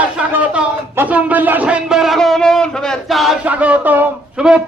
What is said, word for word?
স্বাগতম মাসুম বিল্লাহ শাহিন ভাইয়ের আগমন শুভেচ্ছা স্বাগতম শুভেচ্ছা